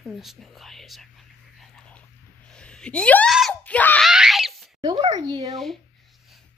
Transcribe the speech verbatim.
And this new guy is Yo, guys! Who are you?